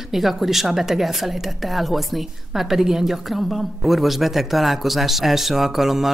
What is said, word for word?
még akkor is, ha a beteg elfelejtette elhozni. Már pedig ilyen gyakran van. Orvos-beteg találkozás első alkalommal